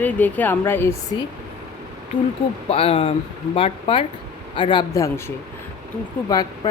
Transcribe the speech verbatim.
দেখে আমরা এসছি তুলকু বার্ড পার্ক আর রাবধাংশে। তুলকু বার্ড